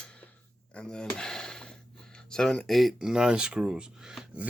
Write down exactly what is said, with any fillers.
and then seven, eight, nine screws.